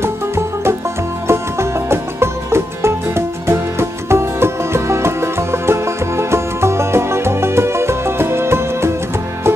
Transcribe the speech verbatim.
(no speech)